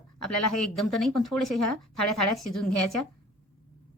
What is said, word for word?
आपल्याला हे एकदम तर नाही, पण थोडेसे ह्या थाळ्या थाळ्या शिजून घ्यायच्या.